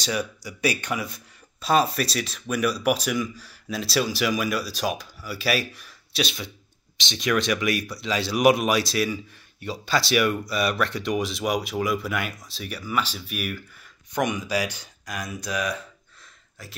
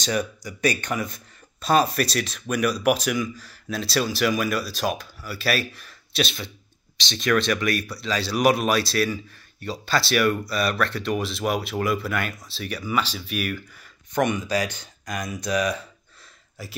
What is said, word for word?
a, a big kind of part-fitted window at the bottom, and then a tilt and turn window at the top. Okay, just for security, I believe, but it allows a lot of light in. You got patio uh, record doors as well, which all open out, so you get a massive view from the bed. And uh, again,